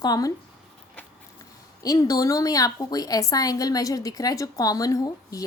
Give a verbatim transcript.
Common. इन दोनों में आपको कोई ऐसा एंगल मेजर दिख रहा है जो कॉमन हो?